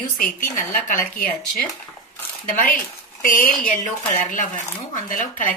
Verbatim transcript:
சேர்த்து நல்லா கலக்கியாச்சு. இந்த மாதிரி பேல் yellow கலர்ல வரணும் அந்த அளவுக்கு கலக்கி